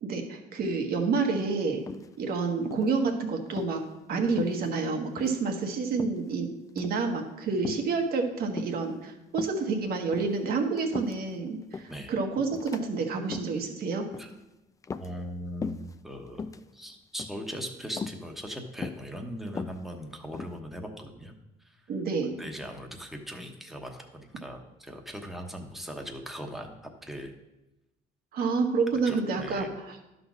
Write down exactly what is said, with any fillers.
네. 그 연말에 이런 공연 같은 것도 막 많이 열리잖아요. 뭐 크리스마스 시즌 이 이나 막 그 십이월 달부터는 이런 콘서트 되게 많이 열리는데 한국에서는 네. 그런 콘서트 같은 데 가 보신 적 있으세요? 어, 그 서울 재즈 페스티벌 서재페 뭐 이런 데는 한번 가보려고는 해봤거든요. 네. 근데 이제 아무래도 그게 좀 인기가 많다 보니까 제가 표를 항상 못 사가지고 그것만 앞길 아 그렇구나. 그죠? 근데 네. 아까